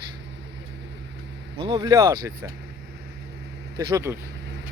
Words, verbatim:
Воно вляжеться. Ти що тут?